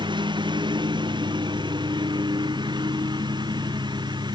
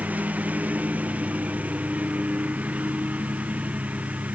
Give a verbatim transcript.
(no speech)